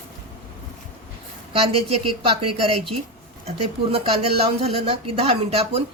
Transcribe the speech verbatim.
कांद्याची एक एक पाकळी करायची. आता पूर्ण कांद्याला लावून झालं ना की दहा मिनिटं आपण